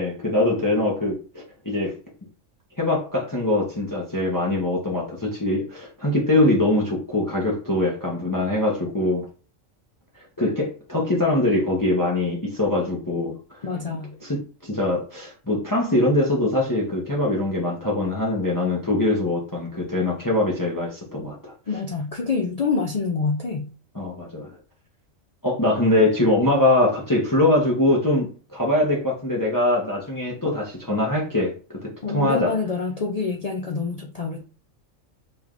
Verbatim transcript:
네, 그 나도 대너 그 이제 케밥 같은 거 진짜 제일 많이 먹었던 것 같아. 솔직히 한 끼 때우기 너무 좋고 가격도 약간 무난해가지고 그 케- 터키 사람들이 거기에 많이 있어가지고 맞아. 스- 진짜 뭐 프랑스 이런 데서도 사실 그 케밥 이런 게 많다고는 하는데 나는 독일에서 먹었던 그 데너 케밥이 제일 맛있었던 것 같아. 맞아. 그게 유독 맛있는 것 같아. 어, 맞아, 맞아. 어, 나 근데 지금 엄마가 갑자기 불러가지고 좀 가봐야 될 것 같은데 내가 나중에 또 다시 전화할게. 그때 또 어, 통화하자. 오랜만에 너랑 독일 얘기하니까 너무 좋다. 우리